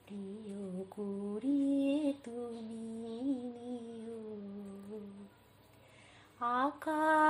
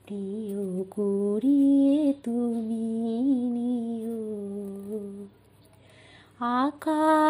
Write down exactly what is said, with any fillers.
প্রিয় করিয়ে তুমি নিও আকাশ